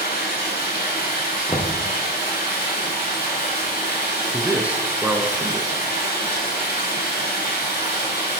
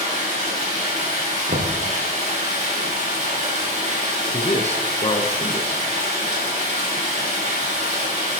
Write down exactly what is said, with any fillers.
It is twelve fingers.